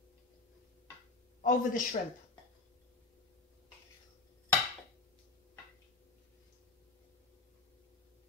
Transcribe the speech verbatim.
over the shrimp.